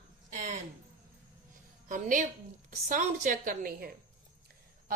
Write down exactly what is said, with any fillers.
N. हमने sound check करनी है।